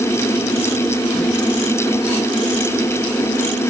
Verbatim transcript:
(no speech)